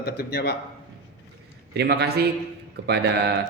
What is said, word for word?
tertibnya Pak. Terima kasih kepada